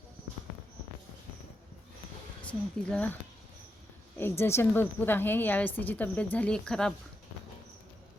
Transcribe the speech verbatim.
So तिला exertion भरपूर आहे. यावेळेस तिची तब्येत झाली खराब.